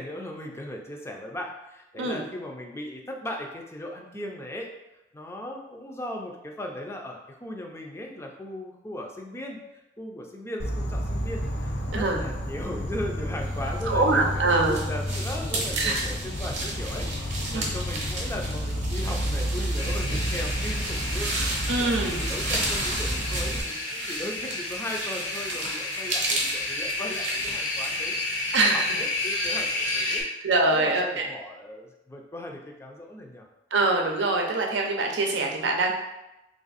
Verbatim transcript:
Thế nữa là mình cần phải chia sẻ với bạn, đấy là Ừm. khi mà mình bị thất bại cái chế độ ăn kiêng này ấy, nó cũng do một cái phần đấy là ở cái khu nhà mình ấy, là khu khu ở sinh viên, khu của sinh viên, khu trọ sinh viên ấy, rất Ờ. là nhiều rất là nhiều hàng quán, rất là Chỗ nhiều hả? Ờ. đồ trà sữa, rất là nhiều kiểu sinh hoạt các kiểu ấy, làm cho mình mỗi lần mà mình đi học về ui giời ơi, mình thèm kinh khủng luôn. Thế là mình Ừm. đấu tranh trong lý tưởng của tôi ấy, cũng chỉ đấu tranh được có hai tuần thôi rồi mình lại quay lại, kiểu, mình lại quay lại những cái hàng quán đấy, để hỏng hết cái kế hoạch của mình ấy. Khó Trời mà ơi! bỏ vượt qua được cái cám dỗ này nhỉ? Ờ, đúng rồi, tức là theo như bạn chia sẻ thì bạn đang